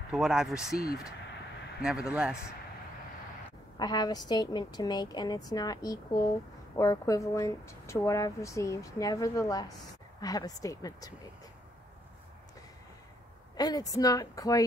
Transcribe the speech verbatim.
to what I've received, nevertheless. I have a statement to make, and it's not equal or equivalent to what I've received, nevertheless. I have a statement to make, and it's not quite